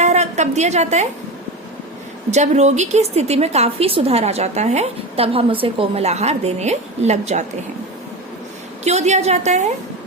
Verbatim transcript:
कब दिया जाता है? जब रोगी की स्थिति में काफी सुधार आ जाता है तब हम उसे कोमल आहार देने लग जाते हैं। क्यों दिया जाता है?